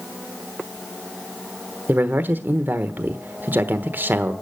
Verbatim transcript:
They reverted invariably to gigantic shell